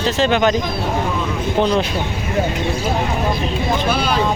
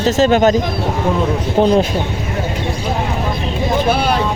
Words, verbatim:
ব্যাপারী পনেরোশো।